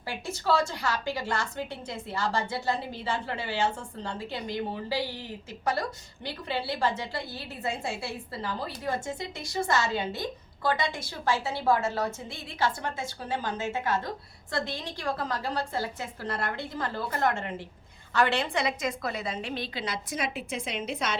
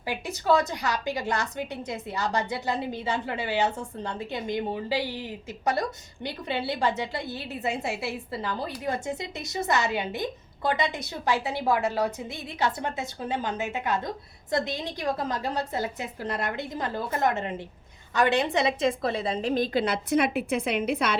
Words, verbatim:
పెట్టించుకోవచ్చు హ్యాపీగా glass fitting చేసి. ఆ బడ్జెట్లన్నీ మీ దాంట్లోనే వేయాల్సి వస్తుంది. అందుకే మేము ఉండే ఈ తిప్పలు మీకు ఫ్రెండ్లీ బడ్జెట్లో ఈ డిజైన్స్ అయితే ఇస్తున్నాము. ఇది వచ్చేసి టిష్యూ శారీ అండి, కోటా టిష్యూ పైతనీ బార్డర్లో వచ్చింది. ఇది కస్టమర్ తెచ్చుకుందే మందైతే కాదు. సో దీనికి ఒక మగ్గం వర్క్ సెలెక్ట్ చేసుకున్నారు ఆవిడ. ఇది మా లోకల్ ఆర్డర్ అండి, ఆవిడ ఏం సెలెక్ట్ చేసుకోలేదండి. మీకు నచ్చినట్టు ఇచ్చేసేయండి శారీ.